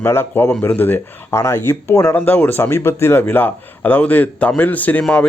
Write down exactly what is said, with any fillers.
மேலே கோபம் இருந்தது. ஆனால் இப்போது நடந்த ஒரு சமீபத்திய விழா, அதாவது தமிழ் சினிமாவில்